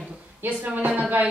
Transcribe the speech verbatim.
Если у меня нога